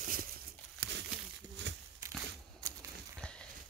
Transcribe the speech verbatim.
(no speech)